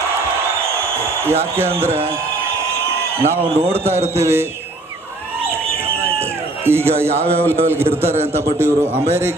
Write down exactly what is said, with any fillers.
ಯಾಕೆ ಅಂದರೆ ನಾವು ನೋಡ್ತಾ ಇರ್ತೀವಿ ಈಗ ಯಾವ್ಯಾವ ಲೆವೆಲ್ಗೆ ಇರ್ತಾರೆ ಅಂತ. ಬಟ್ ಇವರು ಅಮೇರಿಕ